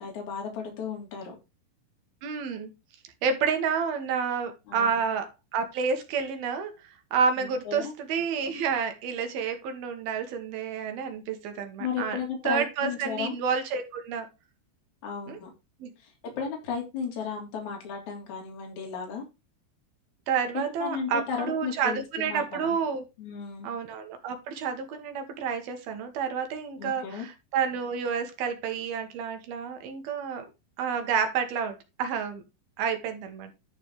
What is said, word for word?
అయితే బాధపడుతూ ఉంటారు. హ్మ్. ఎప్పుడైనా నా ఆ! ఆహ్, ఆ ప్లేస్‌కెళ్ళినా ఆమె ఓకే. గుర్తొస్తది. ఇలా చేయకుండా ఉండాల్సిందే అని అనిపిస్తదనమాట. ఆహ్, మరెప్పుడైనా థర్డ్ పర్సన్‌ని ప్రయత్నించారా? ఇన్వాల్వ్ చేయకుండా హ్మ్. అవును. హ్మ్. ఎప్పుడైనా ప్రయత్నించారా ఆమెతో మాట్లాడడం కానివ్వండి ఇలాగా? తర్వాత ఎందుకనంటే అప్పుడు తర్వాత మీకు తెలుస్తుందట. చదువుకునేటప్పుడు హ్మ్. అవునవును. అప్పుడు చదువుకునేటప్పుడు ట్రై చేశాను. తర్వాత ఇంకా ఓకే. తను యూఎస్‌కెళ్ళిపోయి అట్లా అట్లా ఇంకా ఆ గ్యాప్ అట్లా అహా! అయిపోయిందనమాట.